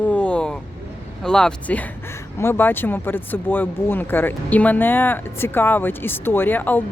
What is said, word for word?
У лавці ми бачимо перед собою бункер. І мене цікавить історія Алдони.